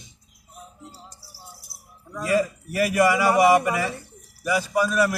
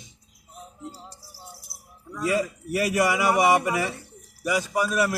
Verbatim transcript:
ये ये जो है ना वो आपने दस पंद्रह मिनट